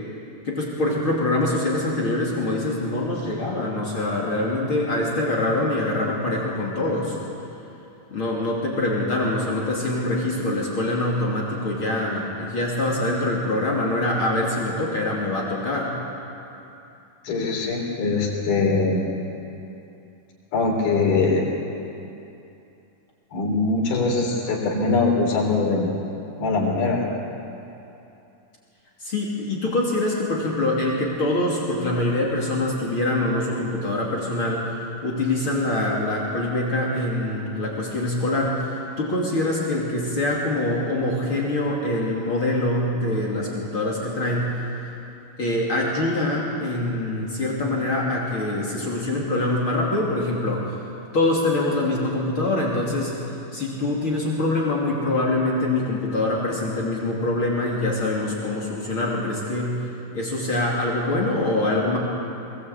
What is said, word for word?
que pues, por ejemplo, programas sociales anteriores, como dices, no nos llegaban, o sea, realmente a este agarraron y agarraron parejo con todos. No, no te preguntaron, o sea, no te hacían un registro, la escuela en automático ya, ya estabas adentro del programa, no era a ver si me toca, era me va a tocar. Sí, sí, sí. Este, aunque muchas veces se termina usando de mala manera. Sí, y tú consideras que, por ejemplo, el que todos, porque la mayoría de personas tuvieran o no su computadora personal, utilizan la, la Colimeca en la cuestión escolar, ¿tú consideras que el que sea como homogéneo el modelo de las computadoras que traen, eh, ayuda en cierta manera a que se solucionen problemas más rápido? Por ejemplo, todos tenemos la misma computadora, entonces si tú tienes un problema, muy probablemente mi computadora presenta el mismo problema y ya sabemos cómo solucionarlo. ¿Crees que eso sea algo bueno o algo malo?